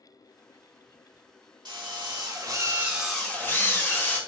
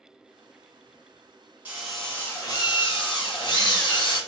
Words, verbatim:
(no speech)